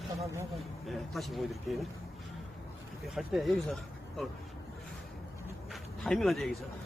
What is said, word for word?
네, 다시 보여드릴게요. 할 때 여기서 어, 타이밍 하자 여기서.